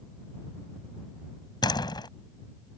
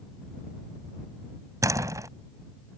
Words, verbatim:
(no speech)